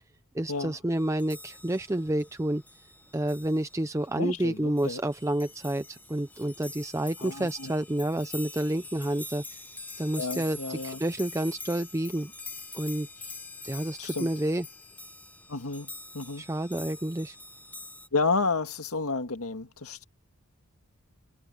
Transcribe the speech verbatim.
ist, Ja. dass mir meine Knöchel wehtun, äh, wenn ich die so Echt? anbiegen muss Okay. auf lange Zeit und und da die Seiten Ah, ja. festhalten, ja, also mit der linken Hand, da da musst du Ja, ja ja, die ja. Knöchel ganz doll biegen und ja, das tut mir Stimmt. weh. Mhm, mhm. Schade eigentlich. Ja, es ist unangenehm, das st